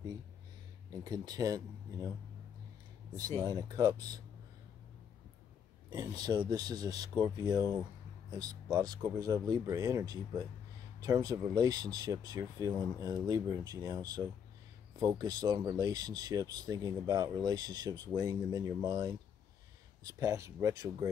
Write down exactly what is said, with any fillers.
happy and content, you know, this See. Nine of Cups. And so this is a Scorpio. There's a lot of Scorpios have Libra energy, but in terms of relationships, you're feeling uh, Libra energy now. So focused on relationships, thinking about relationships, weighing them in your mind. This past retrograde